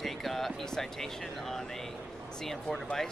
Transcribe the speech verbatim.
take a e-citation on a C N four device